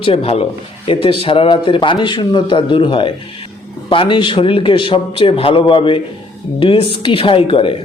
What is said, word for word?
সবচেয়ে ভালো, এতে সারা রাতের পানি শূন্যতা দূর হয়। পানি শরীরকে সবচেয়ে ভালোভাবে ডিটক্সিফাই করে।